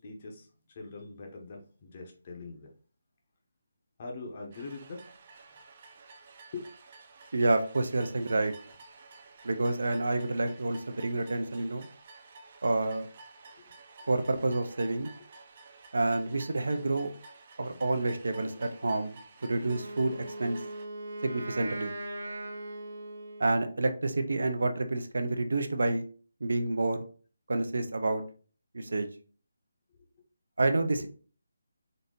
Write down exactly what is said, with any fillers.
teaches children better than just telling them. Are you agree with that? Yeah, of course, you are saying right. Because, and I would like to also bring your attention, you know, uh, for purpose of saving. And we should have grow our own vegetables at home to reduce food expense significantly. And electricity and water bills can be reduced by being more conscious about usage. I know this